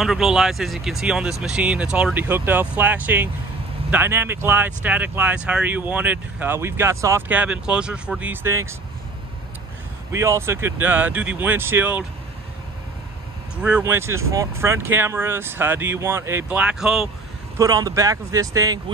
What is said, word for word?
Underglow lights, as you can see on this machine, it's already hooked up, flashing, dynamic lights, static lights, however you want it. Uh, we've got soft cabin closures for these things. We also could uh, do the windshield, rear winches, front cameras. Uh, do you want a black hole put on the back of this thing? We